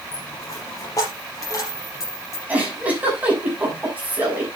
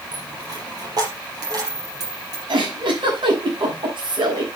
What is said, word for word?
Silly.